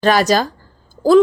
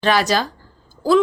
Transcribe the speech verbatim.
राजा